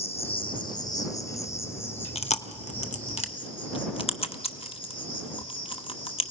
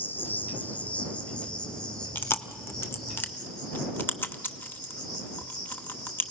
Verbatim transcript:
(no speech)